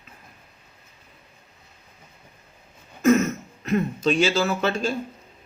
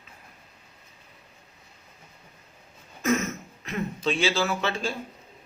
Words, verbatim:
तो ये दोनों कट गए।